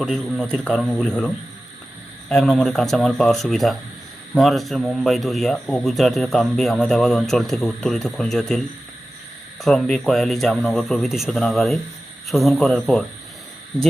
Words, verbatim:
শহরটির উন্নতির কারণগুলি হলো এক নম্বরে কাঁচামাল পাওয়ার সুবিধা। মহারাষ্ট্রের মুম্বাই দরিয়া ও গুজরাটের কাম্বি আহমেদাবাদ অঞ্চল থেকে উত্তোলিত খনিজ তেল ট্রম্বে, কয়ালি, জামনগর প্রভৃতি শোধনাগারে শোধন করার পর যে